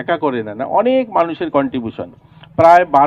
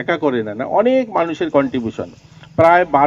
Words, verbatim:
একা করে না, অনেক মানুষের কন্ট্রিবিউশন, প্রায়